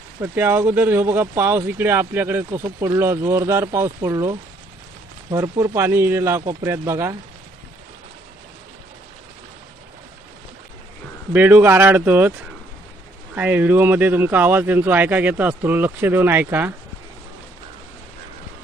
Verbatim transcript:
पण त्या अगोदर हे बघा पाऊस इकडे आपल्याकडे कसं पडलो, जोरदार पाऊस पडलो, भरपूर पाणी इलेला कोपऱ्यात बघा. बेडूक आराडतच काय व्हिडिओमध्ये तुमका आवाज त्यांचा ऐका घेता असतो, लक्ष देऊन ऐका.